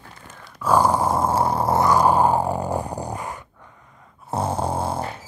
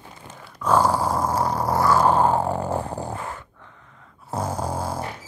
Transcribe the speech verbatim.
(no speech)